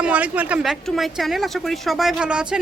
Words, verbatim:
আসসালামু আলাইকুম, welcome back to my channel. আশা করি সবাই ভালো আছেন।